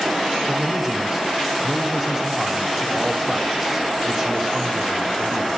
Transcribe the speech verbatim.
For religions, no business line to all facts, which he is hungering to hear.